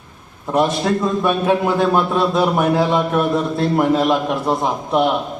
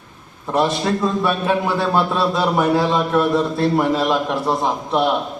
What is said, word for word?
राष्ट्रीयकृत बँकांमध्ये मात्र दर महिन्याला किंवा दर तीन महिन्याला कर्जाचा हप्ता